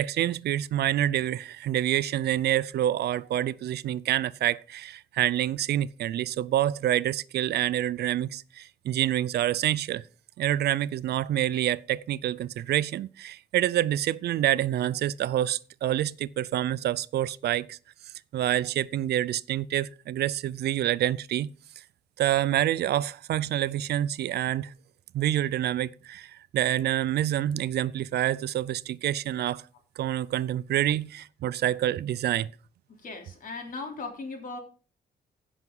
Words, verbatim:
Extreme speeds, minor devi- deviations in airflow or body positioning can affect handling significantly, so both rider skill and aerodynamics engineering are essential. Aerodynamic is not merely a technical consideration, it is a discipline that enhances the host- holistic performance of sports bikes while shaping their distinctive, aggressive visual identity. The marriage of functional efficiency and visual dynamic dynamism exemplifies the sophistication of con- contemporary motorcycle design. Yes, and now talking about